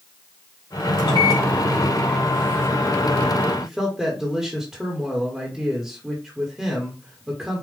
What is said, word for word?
He felt that delicious turmoil of ideas which, with him, accompanied